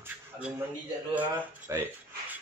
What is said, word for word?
Alung mandi jat dua. Baik.